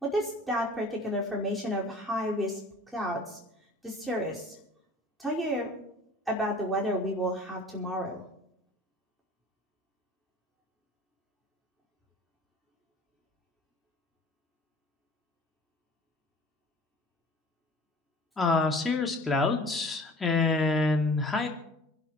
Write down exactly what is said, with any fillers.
What does that particular formation of high risk clouds, the cirrus, tell you about the weather we will have tomorrow? Uh, cirrus clouds and high